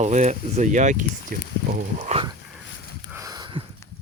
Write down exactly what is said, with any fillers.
Але за якістю. Ох.